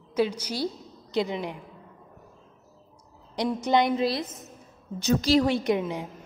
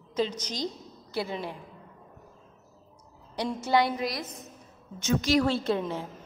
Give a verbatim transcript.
तिरछी किरणें। Incline raise, झुकी हुई किरणें।